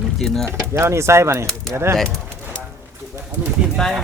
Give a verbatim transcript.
จีนเนื้อเดี๋ยวนี่ใส่ป่ะนี่เดี๋ยวเด้ออันนี้จีนใส่